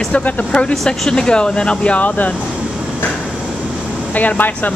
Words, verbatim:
I still got the produce section to go and then I'll be all done. I gotta buy some